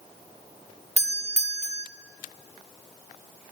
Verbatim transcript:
(no speech)